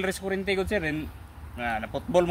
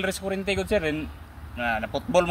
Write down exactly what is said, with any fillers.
Reskurente ko sir, na football